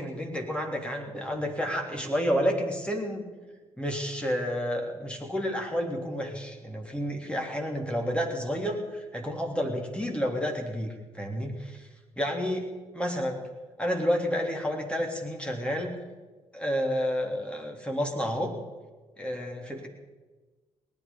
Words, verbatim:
إن أنت يكون عندك عن عندك فيها حق شوية، ولكن السِن مش مش في كل الأحوال بيكون وِحِش، يعني في في أحيانًا أنت لو بدأت صغير هيكون أفضل بكتير لو بدأت كبير، فاهمني؟ يعني مثلًا أنا دلوقتي بقى لي حوالي ثلاث سنين شغال آآ في مصنع أهو، آآ في